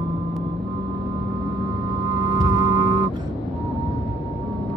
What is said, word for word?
(no speech)